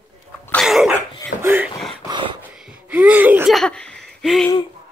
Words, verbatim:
जा